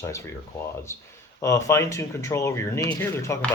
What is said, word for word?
nice for your quads. Uh, fine-tune control over your knee. Here they're talking about